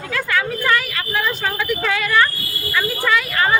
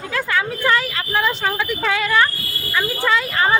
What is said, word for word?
ঠিক আছে, আমি চাই আপনারা সাংবাদিক ভাইয়েরা, আমি চাই আমাদের